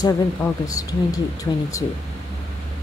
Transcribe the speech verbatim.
seventh August twenty twenty-two.